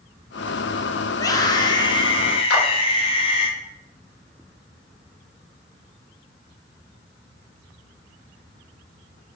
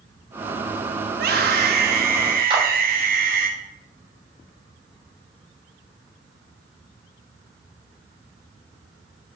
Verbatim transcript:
(no speech)